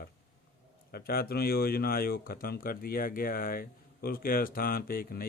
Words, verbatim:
अब छात्रों योजना आयोग ख़त्म कर दिया गया है, उसके स्थान पे एक नई